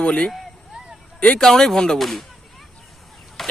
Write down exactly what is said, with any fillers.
বলি, এই কারণেই ভণ্ড বলি।